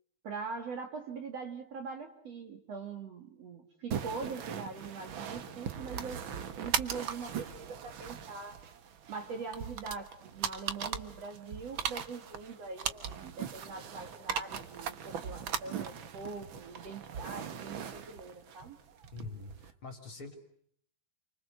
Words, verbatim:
para gerar possibilidade de trabalho aqui. Então, o ficou dentro da área de análise de discurso, mas eu desenvolvi uma pesquisa para pensar materiais didáticos na Alemanha e no Brasil, traduzindo aí um determinado imaginário de população, povo, identidade, língua brasileira, tá? Uhum. Mas tu sempre